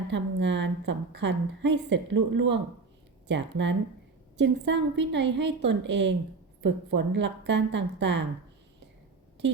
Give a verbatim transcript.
ทำงานสำคัญให้เสร็จลุล่วงจากนั้นจึงสร้างวินัยให้ตนเองฝึกฝนหลักการต่างๆที่